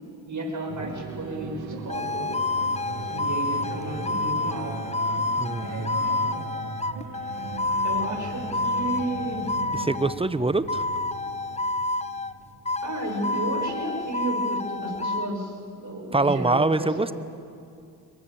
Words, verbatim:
E aquela parte de quando ele descobre. E aí ele fica muito, muito mal. É... Eu acho que... E você gostou de Boruto? Ah, eu achei ok. As pessoas... Falam mal, mas eu gostei.